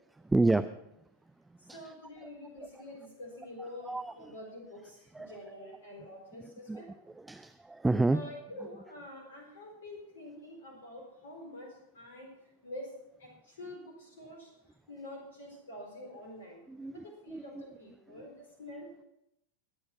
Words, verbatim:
Yeah. So today we are basically discussing, you know, about the books genre and authors as well. Mm-hmm. Uh, you know, uh, I have been thinking about how much I miss actual bookstores, not just browsing online, but the feel of the paper, the smell.